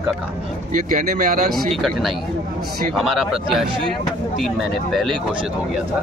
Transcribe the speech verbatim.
का काम। ये कहने में आ रहा है उनकी कठिनाई। हमारा प्रत्याशी तीन महीने पहले घोषित हो गया था।